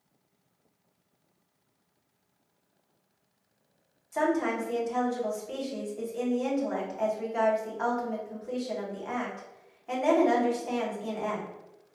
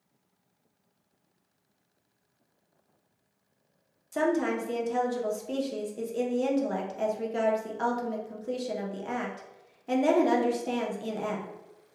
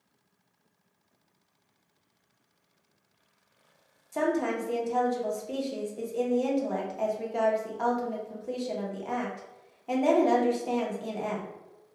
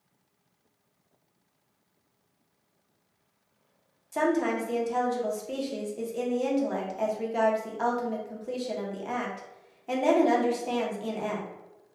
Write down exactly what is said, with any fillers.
Sometimes the intelligible species is in the intellect as regards the ultimate completion of the act, and then it understands in act.